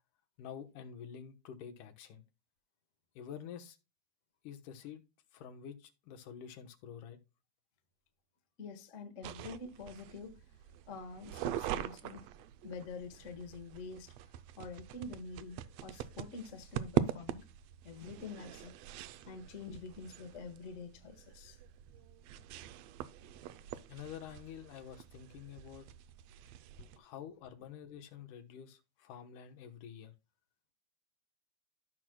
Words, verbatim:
now and willing to take action. Awareness is the seed from which the solutions grow, right? Yes, and every positive uh, steps in whether it's reducing waste or helping the needy or supporting sustainable farming, everything adds up, and change begins with everyday choices. Another angle I was thinking about how urbanization reduces farmland every year.